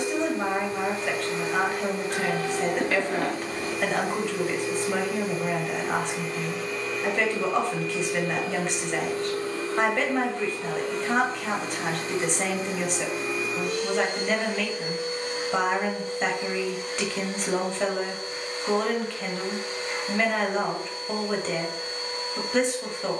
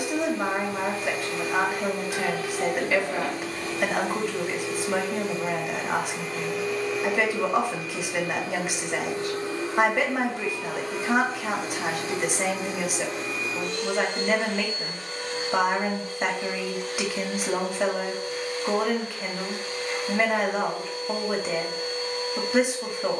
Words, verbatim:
Still admiring my reflection when Aunt Helen returned to say that Everard and Uncle Julius were smoking on the veranda and asking for me. I bet you were often kissed in that youngster's age. I bet my boots now that you can't count the times you did the same thing yourself. Or was I to never meet them? Byron, Thackeray, Dickens, Longfellow, Gordon, Kendall, the men I loved, all were dead. A blissful thought.